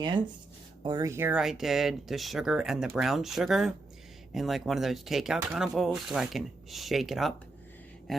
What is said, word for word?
Over here I did the sugar and the brown sugar in like one of those takeout kind of bowls so I can shake it up.